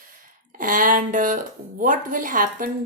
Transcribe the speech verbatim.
And uh, what will happen